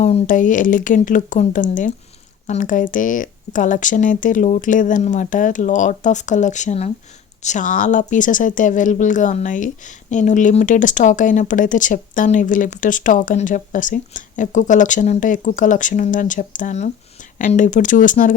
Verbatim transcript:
ఉంటాయి, elegant look ఉంటుంది. మనకైతే కలెక్షన్ అయితే లోటు లేదనమాట. లాట్ ఆఫ్ కలెక్షన్, చాలా పీసెస్ అయితే అవైలబుల్గా ఉన్నాయి. నేను లిమిటెడ్ స్టాక్ అయినప్పుడైతే చెప్తాను ఇవి లిమిటెడ్ స్టాక్ అని చెప్పేసి, ఎక్కువ కలెక్షన్ ఉంటే ఎక్కువ కలెక్షన్ ఉందని చెప్తాను. అండ్ ఇప్పుడు చూస్తున్నారు